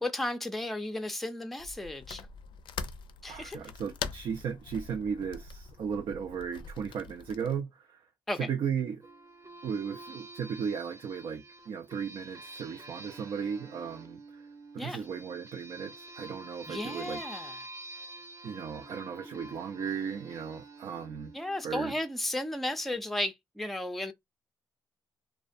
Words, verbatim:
What time today are you gonna send the message? Yeah, so she sent she sent me this a little bit over twenty-five minutes ago. Okay. Typically, with, with typically I like to wait like you know three minutes to respond to somebody. Um, but this Yeah. is way more than three minutes. I don't know if I should wait like Yeah. you know I don't know if I should wait longer. You know, um, Yes, go or ahead and send the message like, you know, in